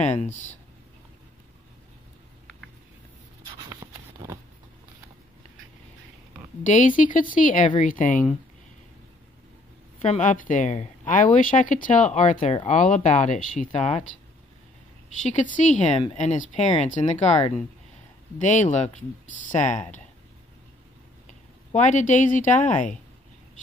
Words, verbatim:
Friends. Daisy could see everything from up there. I wish I could tell Arthur all about it, she thought. She could see him and his parents in the garden. They looked sad. Why did Daisy die?